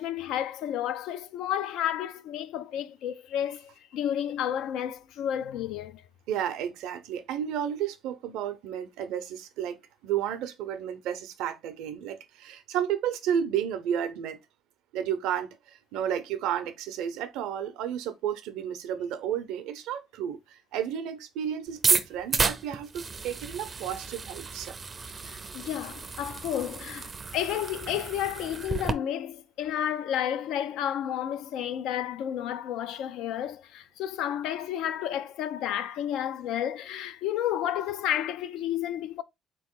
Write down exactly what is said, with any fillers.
helps a lot. So small habits make a big difference during our menstrual period. Yeah, exactly. And we already spoke about myth versus, like, we wanted to speak about myth versus fact again. Like, some people still being a weird myth that you can't, no, like, you can't exercise at all or you're supposed to be miserable the whole day. It's not true. Everyone experience is different, but we have to take it in a positive helps. Yeah, of course. Even we- if we are taking the myths in our life, like our mom is saying that do not wash your hairs, so sometimes we have to accept that thing as well. You know what is the scientific reason? Because